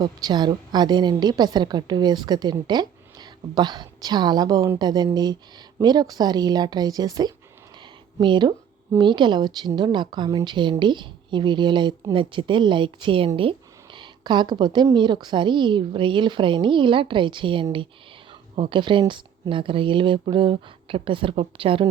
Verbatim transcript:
పెసరపప్పు చారు, అదేనండి పెసరకట్టు వేసుకు తింటే అబ్బా చాలా బాగుంటుందండి. మీరు ఒకసారి ఇలా ట్రై చేసి మీరు మీకు ఎలా వచ్చిందో నాకు కామెంట్ చేయండి. ఈ వీడియోలో నచ్చితే లైక్ చేయండి. కాకపోతే మీరు ఒకసారి ఈ రొయ్యల ఫ్రైని ఇలా ట్రై చేయండి. ఓకే ఫ్రెండ్స్, నాకు రొయ్యల వేపుడు పెసరపప్పు చారు